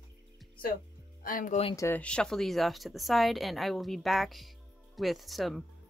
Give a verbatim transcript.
So I'm going to shuffle these off to the side, and I will be back with some